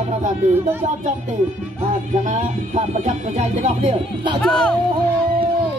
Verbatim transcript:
ประการดีต้องยอมจำตีชนะความประจักษ์ประใจจะรอบเดียวต่อโจ